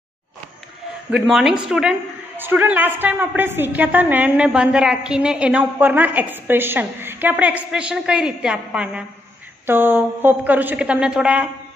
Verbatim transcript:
Good morning student student last time आपणे शीख्या था नैन ने बंद राखीने एना उपरना एक्सप्रेशन के आपणे एक्सप्रेशन कई रीते आपवाना। तो होप करूँ छूं कि तमने थोड़ा